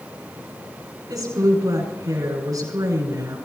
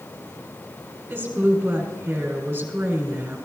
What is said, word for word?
His blue-black hair was gray now,